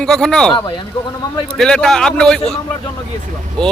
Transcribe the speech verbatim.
কখনো? না ভাই, আমি কখনো মামলাই করিনি। তাহলে আপনি ওই মামলার জন্য গিয়েছিলাম।